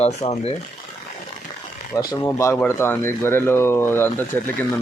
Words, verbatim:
వస్తూ ఉంది, వర్షము బాగా పడుతూ ఉంది. గొర్రెలు అంతా చెట్ల కింద